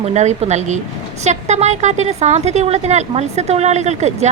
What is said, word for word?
മുന്നറിയിപ്പ് നൽകി. ശക്തമായ കാറ്റിന് സാധ്യതയുള്ളതിനാൽ മത്സ്യത്തൊഴിലാളികൾക്ക്